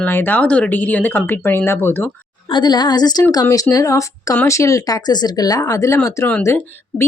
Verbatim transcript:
ஏதாவது ஒரு டிகிரி வந்து கம்ப்ளீட் பண்ணியிருந்தால் போதும். அதில் assistant commissioner of commercial taxes இருக்குல்ல, அதில் மாத்திரம் வந்து பி